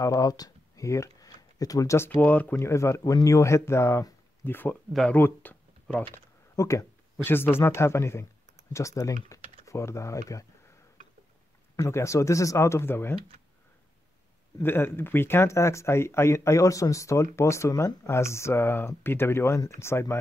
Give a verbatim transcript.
are out here. It will just work when you ever when you hit the the, the root route. Okay, which is does not have anything, just the link for the A P I. Okay, so this is out of the way. The, uh, we can't access. I, I I also installed Postman as uh, P W O inside my